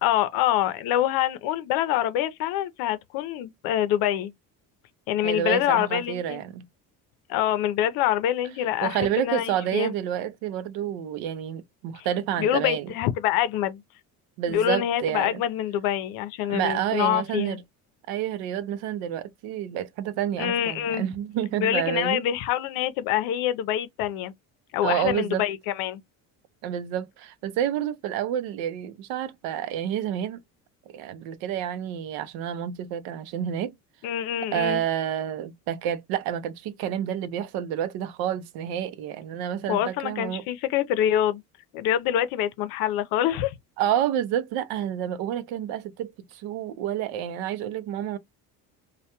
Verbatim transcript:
اه اه لو هنقول بلد عربية فعلا فهتكون آه، دبي. يعني من هي دبي البلاد صراحة العربية اللي خطيرة انتي يعني. اه من البلاد العربية اللي انتي لا وخلي احب ان بالك انا اعيش السعودية فيها. دلوقتي برضو يعني مختلفة عن بيقولوا بقت زمان. هتبقى اجمد. بيقولوا ان هي بالظبط هتبقى يعني. اجمد من دبي عشان ما اه يعني الصناعة مثلا فيها. الر- اي الرياض مثلا دلوقتي بقت في حتة تانية اصلا امم يعني. بيقولك ان هو فاهماني. بيحاولوا ان هي تبقى هي دبي التانية، او اه اه احلى من دبي بالظبط. كمان. بالظبط. بس هي برضو في الاول يعني مش عارفة يعني هي زمان يعني قبل كده يعني عشان انا مامتي وكده كانوا عايشين هناك. امم آه فكانت لا ما كانش فيه الكلام ده اللي بيحصل دلوقتي ده خالص نهائي يعني انا هو مثلا اصلا ما فاكرة كانش ماما. فيه فكرة الرياض. الرياض دلوقتي بقت منحلة خالص. اه بالظبط لا ده بقى- ولا كان بقى ستات بتسوق ولا يعني انا عايز اقول لك ماما